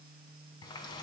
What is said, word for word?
(no speech)